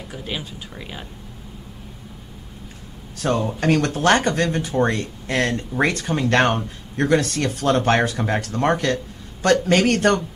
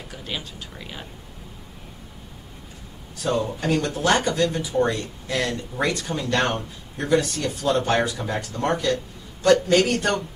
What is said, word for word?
good inventory yet. So, I mean, with the lack of inventory and rates coming down, you're going to see a flood of buyers come back to the market. But maybe they'll